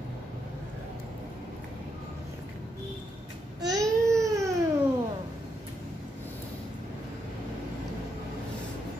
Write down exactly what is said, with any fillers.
(no speech)